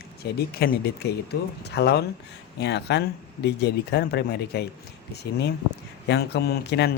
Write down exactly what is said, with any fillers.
Jadi candidate key itu calon yang akan dijadikan primary key. Di sini yang kemungkinan